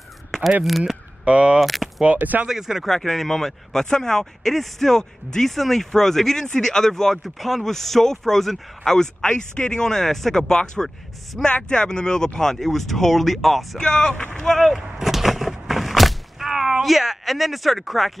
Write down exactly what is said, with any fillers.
I have n uh, well, it sounds like it's gonna crack at any moment, but somehow it is still decently frozen. If you didn't see the other vlog, the pond was so frozen, I was ice skating on it and I stuck a box fort smack dab in the middle of the pond. It was totally awesome. Go, whoa. Ow. Yeah, and then it started cracking.